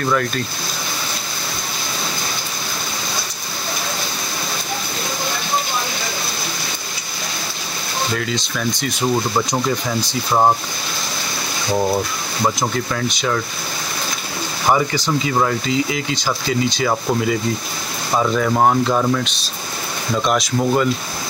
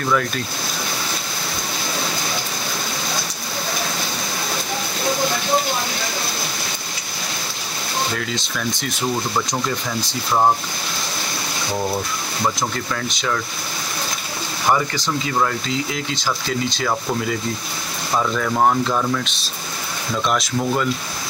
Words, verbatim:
Variety ladies fancy suit, बच्चों के fancy frock और बच्चों की पैंट शर्ट, हर किस्म की वैरायटी एक ही छत के नीचे आपको मिलेगी। अर रहमान गारमेंट्स, नकाश मुगल।